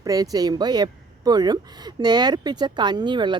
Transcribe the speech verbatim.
spray ചെയ്യുമ്പോൾ എപ്പോഴും നേർപ്പിച്ച കഞ്ഞിവെള്ളത്തിൽ